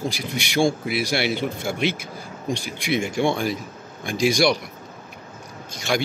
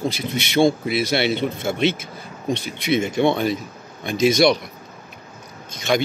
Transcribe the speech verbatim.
constitution que les uns et les autres fabriquent constitue évidemment un, un désordre qui gravite